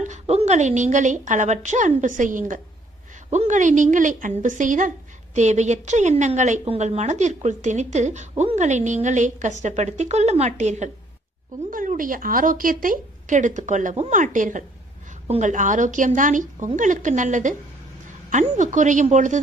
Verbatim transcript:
உங்களை நீங்களே அளவற்ற அன்பு செய்யுங்கள். உங்களை நீங்களே அன்பு செய்தால் தேவையற்ற எண்ணங்களை உங்கள் மனதிற்குள் திணித்து உங்களை நீங்களே கஷ்டப்படுத்திக் கொள்ள மாட்டீர்கள். உங்களுடைய ஆரோக்கியத்தை கெடுத்துக் கொள்ளவும் மாட்டீர்கள். உங்கள் ஆரோக்கியம்தானே உங்களுக்கு நல்லது. அன்பு குறையும் பொழுது